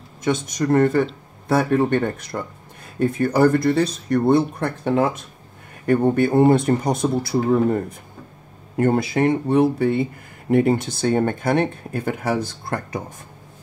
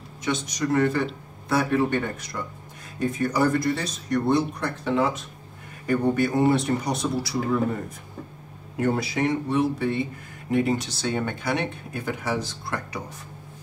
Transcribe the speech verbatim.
just to move it that little bit extra. If you overdo this, you will crack the nut. It will be almost impossible to remove. Your machine will be needing to see a mechanic if it has cracked off.